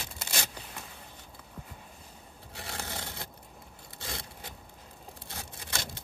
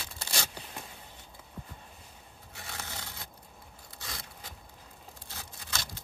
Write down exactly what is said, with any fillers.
(no speech)